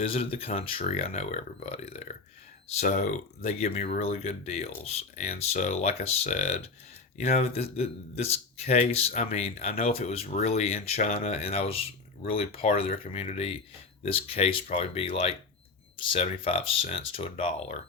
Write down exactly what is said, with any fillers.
visited the country. I know everybody there. So they give me really good deals. And so, like I said, you know, this, this case, I mean, I know if it was really in China and I was really part of their community, this case probably be like seventy-five cents to a dollar.